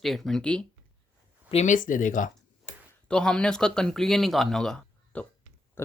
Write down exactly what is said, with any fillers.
Statement की premise दे देगा, तो हमने उसका कंक्लूजन निकालना होगा। तो तो